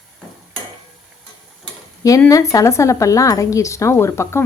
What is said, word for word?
எண்ணெய் சலசலப்பெல்லாம் அடங்கிடுச்சுன்னா ஒரு பக்கம்